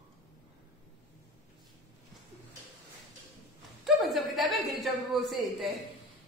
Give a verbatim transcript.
Tu pensavo che da perché avevo sete?